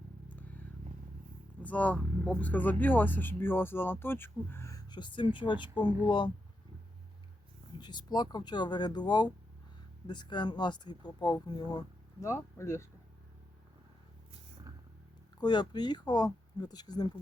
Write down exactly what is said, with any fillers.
За, бабуська забігалася, що бігала сюди на точку, що з цим чувачком була. Щось плакав, вчора вирядував, десь настрій пропав у нього. Да, Олешка? Коли я приїхала, я трошки з ним побачила.